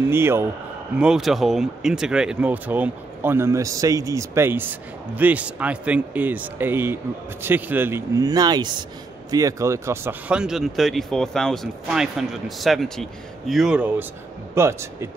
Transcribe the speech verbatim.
Neo motorhome, integrated motorhome on a Mercedes base. This, I think, is a particularly nice vehicle. It costs one hundred thirty-four thousand five hundred seventy euros, but it